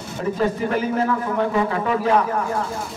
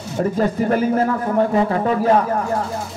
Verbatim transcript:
अड़ी जस्ती बलिंग में ना समय को काटो गया।